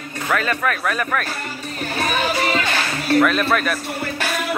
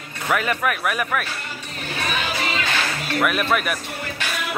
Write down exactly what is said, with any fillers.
Right, left, right, right, left, right. Right, left, right. That.